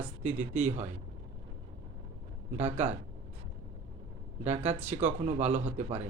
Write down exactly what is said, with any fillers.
শাস্তি দিতেই হয়। ডাকাত ডাকাত সে কখনো ভালো হতে পারে